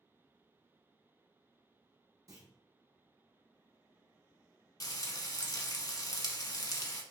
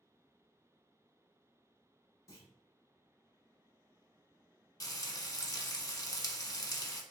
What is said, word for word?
(no speech)